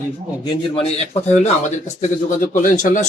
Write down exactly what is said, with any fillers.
গেঞ্জির মানে এক কথা হলো আমাদের কাছ থেকে যোগাযোগ করলে ইনশাল্লাহ